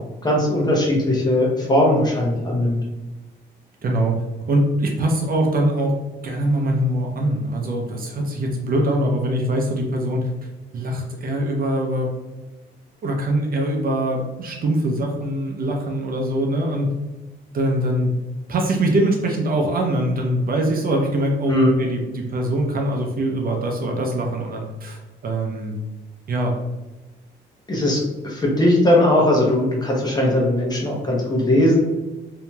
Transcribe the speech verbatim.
ganz unterschiedliche Formen wahrscheinlich annimmt. Genau. Und ich passe auch dann auch gerne mal meinen Humor an. Also, das hört sich jetzt blöd an, aber wenn ich weiß, so die Person lacht eher über über oder kann eher über stumpfe Sachen lachen oder so, ne? Und dann dann passe ich mich dementsprechend auch an. Und dann weiß ich so, habe ich gemerkt: „Oh, Mhm. okay, die die Person kann also viel über das oder das lachen“ und dann, ähm, ja. Ist es für dich dann auch, also du du kannst wahrscheinlich dann Menschen auch ganz gut lesen.